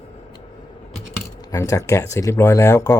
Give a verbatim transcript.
หลังจากแกะเสร็จเรียบร้อยแล้วก็